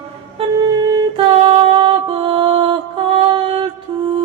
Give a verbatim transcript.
(no speech)